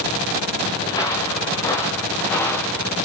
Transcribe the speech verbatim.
(no speech)